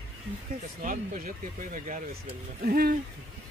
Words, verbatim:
Kas norim pažiūrėti, kaip eina gervės velniai.